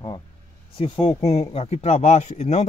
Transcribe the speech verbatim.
Ó, se for com aqui para baixo, ele não